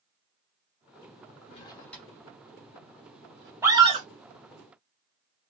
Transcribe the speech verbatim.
(no speech)